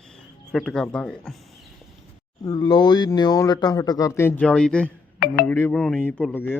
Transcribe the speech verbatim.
Fit ਕਰ ਦਾਂਗੇ। ਲਓ ਜੀ ਨਿਉ ਲਾਈਟਾਂ ਫਿੱਟ ਕਰਤੀਆਂ ਜਾਲੀ ਤੇ, ਮੈਂ ਵੀਡੀਓ ਬਣਾਉਣੀ ਭੁੱਲ ਗਿਆ।